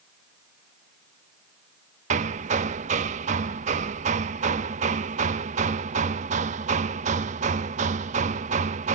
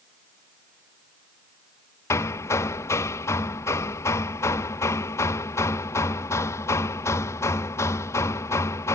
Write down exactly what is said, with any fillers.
(no speech)